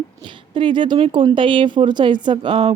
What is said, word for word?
तर इथे तुम्ही कोणताही ए फोर साईजचा